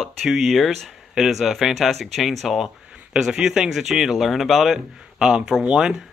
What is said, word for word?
two years. It is a fantastic chainsaw. There's a few things that you need to learn about it. Um, for one,